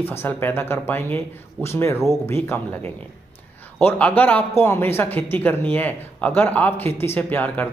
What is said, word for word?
फसल पैदा कर पाएंगे, उसमें रोग भी कम लगेंगे। और अगर आपको हमेशा खेती करनी है, अगर आप खेती से प्यार करते